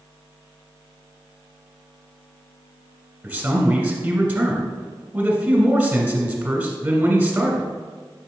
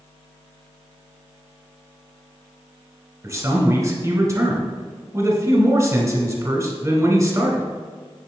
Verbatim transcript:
For some weeks he returned, with a few more cents in his purse than when he started.